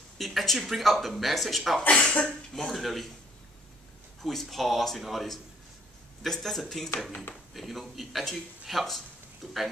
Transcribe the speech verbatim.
it actually brings out the message out more clearly. Who is Paul and all this? That's, that's the things that we, you know, it actually helps to